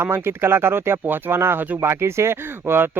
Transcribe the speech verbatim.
નામાંકિત કલાકારો ત્યાં પહોંચવાના હજુ બાકી છે। તો